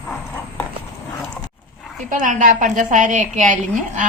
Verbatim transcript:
ഇപ്പൊ വേണ്ട പഞ്ചസാരയൊക്കെ അലിഞ്ഞ്